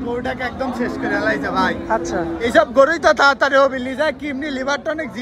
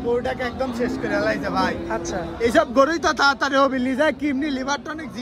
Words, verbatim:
গরুটাকে একদম শেষ করে লাইছে ভাই। আচ্ছা এইসব গরুই তো তাড়াতাড়ি হবে, লিজা কিডনি লিভারটা অনেক